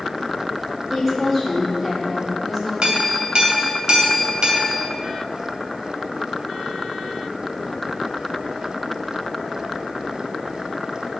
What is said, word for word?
The expulsion, therefore, was not